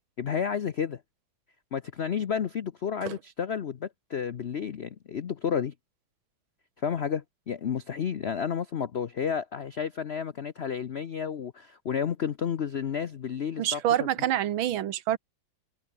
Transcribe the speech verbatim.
يبقى هي عايزه كده. ما تقنعنيش بقى انه في دكتوره عايزه تشتغل وتبات بالليل، يعني ايه الدكتوره دي؟ فاهمه حاجه؟ يعني مستحيل. يعني انا مثلا مرضاش، هي شايفه ان هي مكانتها العلميه و... وان هي ممكن تنقذ الناس بالليل الساعه مش حوار اتناشر مكانة بالليل. علمية، مش حوار